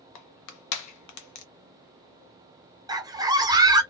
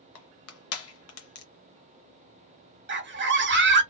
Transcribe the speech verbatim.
(no speech)